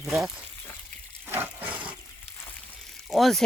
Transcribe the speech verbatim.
Biraz. on sekiz